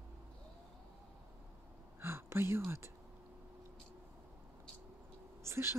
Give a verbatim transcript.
А, поет. Слышал?